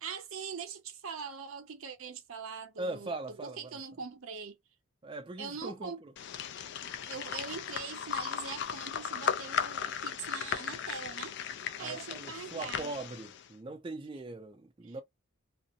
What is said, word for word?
Ah, sim, deixa eu te falar logo o que que eu ia te falar Ah, do, fala, do fala, porquê que eu fala. não comprei. É, por que Eu que você não não comprei. comprou? Eu, eu entrei, finalizei a conta, só botei o Pix na, na tela, né? Aí Aí eu fui falou, sua pagar. pobre, não tem dinheiro. Não.